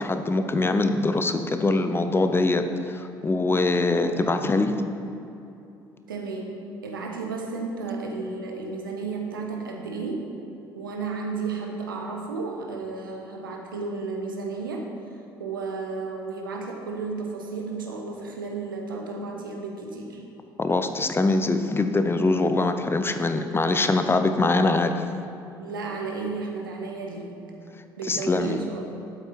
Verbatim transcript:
حد ممكن يعمل دراسة جدوى للموضوع ديت وتبعتها لي؟ تمام، ابعت لي بس انت ال- الميزانية بتاعتك قد ايه، وانا عندي حد اعرفه آه، هبعت له الميزانية و... ويبعت لك كل التفاصيل ان شاء الله في خلال تلات اربع ايام بالكتير. خلاص، تسلمي ز- جدا يا زوزو، والله ما تحرمش منك، معلش انا تعبك معايا، انا عارف. لا على ايه يا احمد، عينيا ليك. بالتوفيق ان تسلمي. شاء الله.